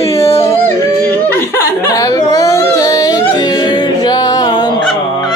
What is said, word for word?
Happy birthday, dear John.